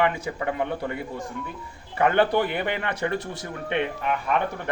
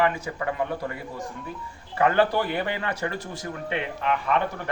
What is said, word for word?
అని చెప్పడం వల్ల తొలగిపోతుంది. కళ్ళతో ఏవైనా చెడు చూసి ఉంటే ఆ హారతులు